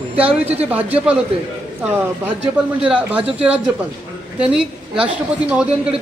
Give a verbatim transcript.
त्यावेळेचे जे भाजपाल होते, भाजपाल म्हणजे भाजपचे राज्यपाल, त्यांनी राष्ट्रपती महोदयांकडे